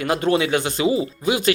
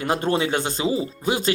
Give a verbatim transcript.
на дрони для зе се у, ви в цей